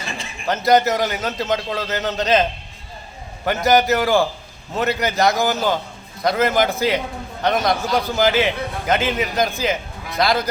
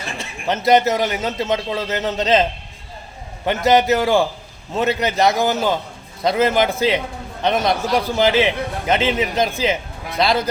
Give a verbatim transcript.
ಪಂಚಾಯತಿಯವರಲ್ಲಿ ವಿನಂತಿ ಮಾಡಿಕೊಳ್ಳೋದು ಏನೆಂದರೆ, ಪಂಚಾಯತಿಯವರು ಮೂರು ಎಕರೆ ಜಾಗವನ್ನು ಸರ್ವೆ ಮಾಡಿಸಿ ಅದನ್ನು ಹದ್ದುಬಸ್ತು ಮಾಡಿ ಗಡಿ ನಿರ್ಧರಿಸಿ ಸಾರ್ವಜನಿಕ